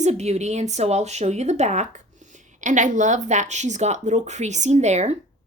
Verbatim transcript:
a beauty, and so I'll show you the back. And I love that she's got little creasing there.